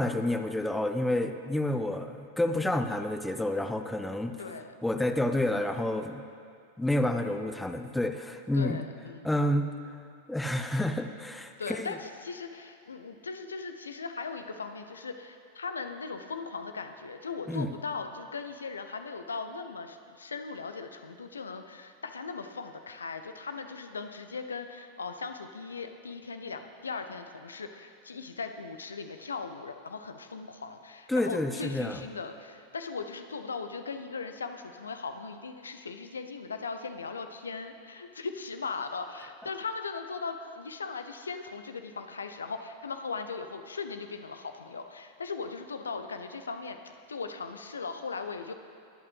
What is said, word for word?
来说，你也会觉得哦，因为因为我跟不上他们的节奏，然后可能我在掉队了，然后没有办法融入他们。对，嗯对嗯，对，但其实，嗯，就是就是其实还有一个方面，就是他们那种疯狂的感觉，就我做不嗯，到，就跟一些人还没有到那么深深入了解的程度，就能大家那么放得开，就他们就是能直接跟哦相处第一第一天、第两第二天的同事就一起在舞池里面跳舞，然后很疯狂，然对对后不畏是这样。惧心的。但是我就是做不到，我觉得跟一个人相处成为好朋友，一定是循序渐进的，大家要先聊聊天，最起码的。但是他们就能做到一上来就先从这个地方开始，然后他们喝完酒以后瞬间就变成了好朋友。但是我就是做不到，我就感觉这方面就我尝试了，后来我也就